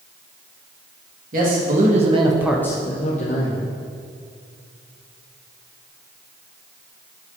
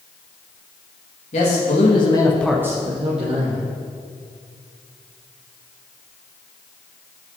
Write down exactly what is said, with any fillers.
Yes, Balloon is a man of parts, there's no denying it.